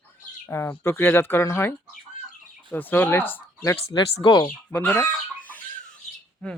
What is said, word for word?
প্রক্রিয়াজাতকরণ হয়। তো so let's let's let's go বন্ধুরা। হুম